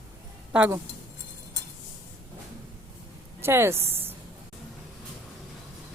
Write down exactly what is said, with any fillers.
తాగు. చెస్.